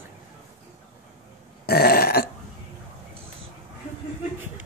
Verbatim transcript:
Uh.